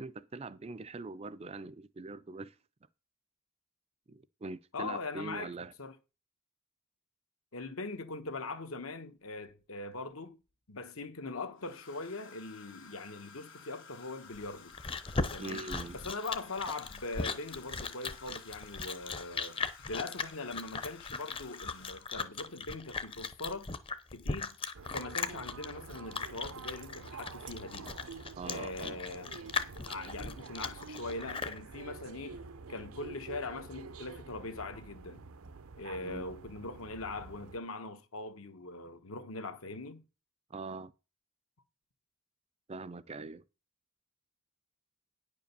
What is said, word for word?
أنت بتلعب بينج حلو برضه يعني مش بلياردو بس. كنت اه بتلعب انا ايه معاك ولا؟ بصراحه. البنج كنت بلعبه زمان آه، آه، برضو، بس يمكن الاكتر شويه ال... يعني اللي دوست فيه اكتر هو البلياردو. تمام. مم. بس انا بعرف العب آه، بنج برضو كويس خالص يعني. وللاسف احنا لما ما كانش برضو ال- ترابيزات البنج كانت متوفره كتير، فما كانش عندنا مثلا البطولات زي اللي انت بتحكي فيها دي. اه آه، ع- يعني ممكن عكسك شويه، لا كان في مثلا ايه، كان كل شارع مثلا ممكن تلاقي فيه ترابيزه عادي جدا. آه، مم. وكنا بنروح ونلعب ونتجمع انا واصحابي و- ونروح ونلعب، فاهمني. اه فاهمك ايوه.